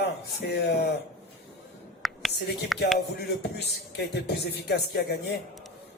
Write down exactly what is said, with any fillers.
C'est euh, c'est l'équipe qui a voulu le plus, qui a été le plus efficace, qui a gagné.